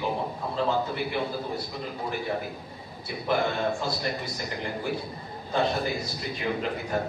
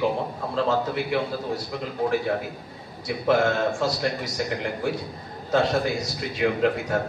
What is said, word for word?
আমরা মাধ্যমিকে অন্তত ওয়েস্ট বেঙ্গল বোর্ডে জানি যে ফার্স্ট ল্যাঙ্গুয়েজ সেকেন্ড ল্যাঙ্গুয়েজ, তার সাথে হিস্ট্রি জিওগ্রাফি থাকে।